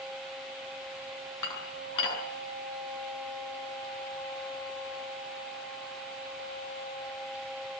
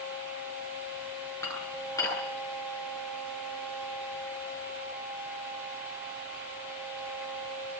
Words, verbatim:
(no speech)